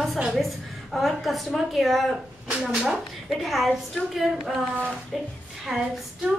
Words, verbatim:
service or customer care number. It helps to care uh, it helps to